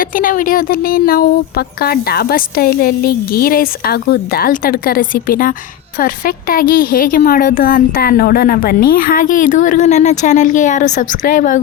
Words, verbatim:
ಇವತ್ತಿನ ವಿಡಿಯೋದಲ್ಲಿ ನಾವು ಪಕ್ಕಾ ಡಾಬಾ ಸ್ಟೈಲಲ್ಲಿ ಗೀ ರೈಸ್ ಹಾಗೂ ದಾಲ್ ತಡ್ಕ ರೆಸಿಪಿನ ಪರ್ಫೆಕ್ಟಾಗಿ ಹೇಗೆ ಮಾಡೋದು ಅಂತ ನೋಡೋಣ ಬನ್ನಿ. ಹಾಗೆ ಇದುವರೆಗೂ ನನ್ನ ಚಾನಲ್ಗೆ ಯಾರು ಸಬ್ಸ್ಕ್ರೈಬ್ ಆಗಿ